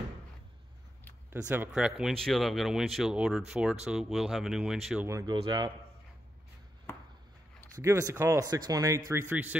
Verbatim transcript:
Does have a cracked windshield. I've got a windshield ordered for it, so we'll have a new windshield when it goes out. So give us a call, six one eight, three three six